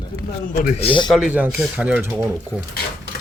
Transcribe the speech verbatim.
끝나는 거래. 여기 헷갈리지 않게 단열 적어놓고.